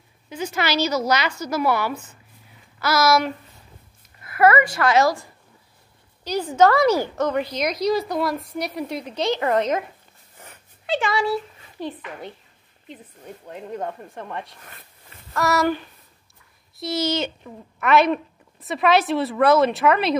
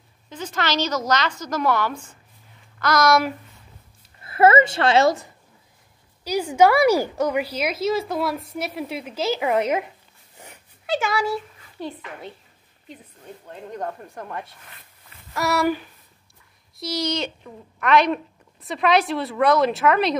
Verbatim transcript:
This is Tiny, the last of the moms. Um, her child is Donnie over here. He was the one sniffing through the gate earlier. Hi, Donnie. He's silly. He's a silly boy, and we love him so much. Um, he, I'm surprised it was Ro and Charming who